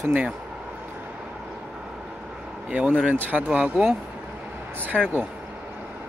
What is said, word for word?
좋네요. 예, 오늘은 자두하고 살구